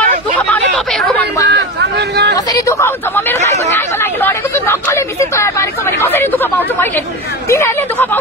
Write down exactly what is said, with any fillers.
दुःख पाउने तपाईँहरूको भन्नुभयो कसरी दुःख हुन्छ म मेरो गाईको न्यायको लागि लडेको छु नक्कले मिसित तयार पारेको छ भने कसरी दुःख पाउँछु मैले तिनीहरूले दुःख